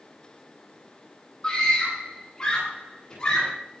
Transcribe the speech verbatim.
(no speech)